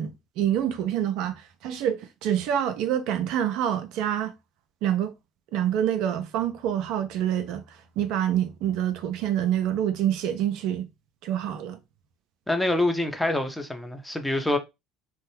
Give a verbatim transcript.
引用图片的话，它是只需要一个感叹号加两个两个那个方括号之类的，你把你你的图片的那个路径写进去就好了。那那个路径开头是什么呢？是比如说